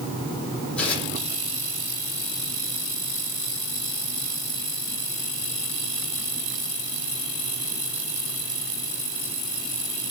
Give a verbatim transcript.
(no speech)